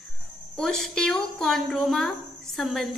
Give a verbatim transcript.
ओस्टियोकॉन्ड्रोमा संबंधी